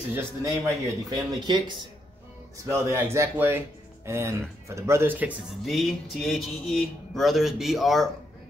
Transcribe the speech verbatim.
It's just the name right here, the family Kicks, spelled the exact way. And then for the brothers Kicks, it's D, T H E E, brothers, B R